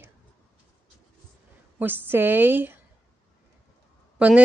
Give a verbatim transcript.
ось цей. Вони